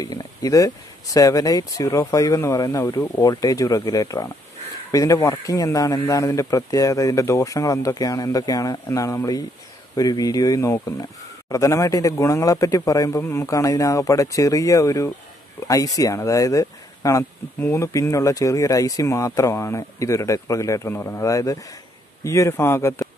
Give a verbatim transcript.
ഇത് seven eight zero five എന്ന് പറയുന്ന ഒരു വോൾട്ടേജ് റെഗുലേറ്റർ ആണ്. അപ്പോൾ ഇതിന്റെ വർക്കിംഗ് എന്താണ്, എന്താണ് ഇതിന്റെ പ്രത്യേകത, ഇതിന്റെ ദോഷങ്ങൾ എന്തൊക്കെയാണ് എന്തൊക്കെയാണ് എന്നാണ് നമ്മൾ ഈ ഒരു വീഡിയോയിൽ നോക്കുന്നത്. പ്രധാനമായിട്ട് ഇതിന്റെ ഗുണങ്ങളെപ്പറ്റി പറയുമ്പം നമുക്കാണ് ഇതിനാകപ്പാടെ ചെറിയ ഒരു ഐ സി ആണ്, അതായത് കാണാം മൂന്ന് പിന്നുള്ള ചെറിയൊരു ഐ സി മാത്രമാണ് ഇതൊരു റെഗുലേറ്റർ എന്ന് പറയുന്നത്. അതായത് ഈ ഒരു ഭാഗത്ത്